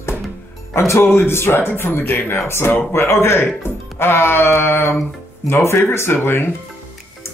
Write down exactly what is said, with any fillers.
I'm totally distracted from the game now, so, but okay. Um, no favorite sibling.